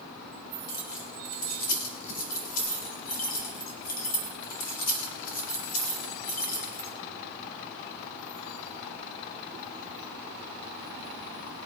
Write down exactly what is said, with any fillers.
(no speech)